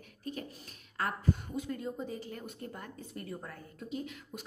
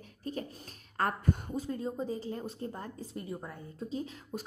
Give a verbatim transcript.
ठीक है, आप उस वीडियो को देख लें, उसके बाद इस वीडियो पर आइए, क्योंकि उस